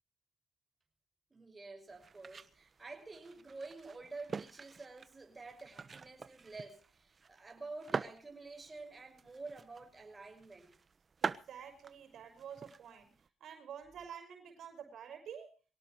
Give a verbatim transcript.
Yes, of course. I think growing older teaches us that happiness is less about accumulation and more about alignment. Exactly, that was a point. And once alignment becomes the priority,